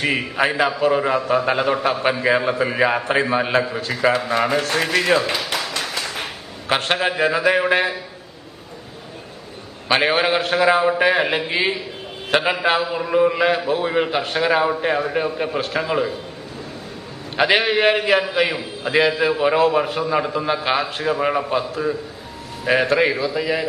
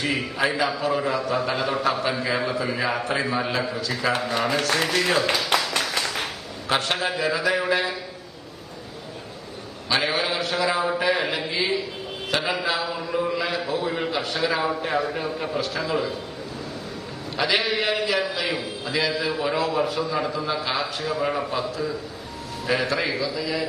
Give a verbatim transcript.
കൃഷി അതിന്റെ അപ്പുറം ഒരു തലതൊട്ടപ്പൻ കേരളത്തിലില്ല. അത്രയും നല്ല കൃഷിക്കാരനാണ് ശ്രീ പി ജോസ്. കർഷക ജനതയുടെ മലയോര കർഷകരാവട്ടെ അല്ലെങ്കിൽ സെൻട്രൽ ടാഗൂറിലുള്ള ബഹുവിധ കർഷകരാവട്ടെ അവരുടെയൊക്കെ പ്രശ്നങ്ങൾ അദ്ദേഹം വിചാരിക്കാൻ കഴിയും. അദ്ദേഹത്തെ ഓരോ വർഷവും നടത്തുന്ന കാർഷിക മേള പത്ത് എത്ര ഇരുപത്തയ്യായിരം